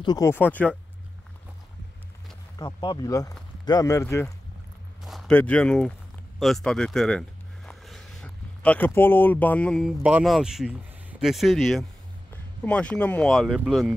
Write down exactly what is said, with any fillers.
că o face capabilă de a merge pe genul ăsta de teren. Dacă poloul ban banal și de serie, o mașină moale, blândă,